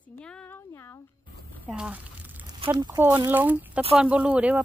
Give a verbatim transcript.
สีเงาเงาจ้าคนโคนลงตะกอนโบลูได้ว่า